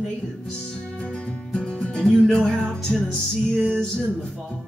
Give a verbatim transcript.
natives, and you know how Tennessee is in the fall.